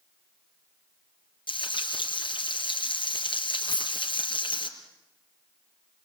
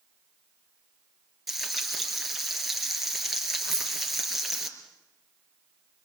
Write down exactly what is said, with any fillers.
(no speech)